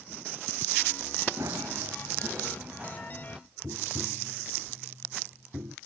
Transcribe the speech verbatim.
(no speech)